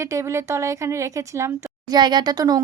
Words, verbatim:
টেবিলের তলায় এখানে রেখেছিলাম, তো জায়গাটা তো নোংরা